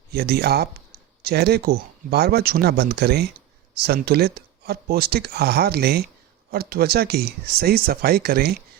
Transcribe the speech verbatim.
यदि आप चेहरे को बार बार छूना बंद करें, संतुलित और पौष्टिक आहार लें और त्वचा की सही सफाई करें